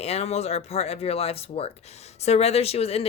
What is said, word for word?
Animals are part of your life's work. So whether she was into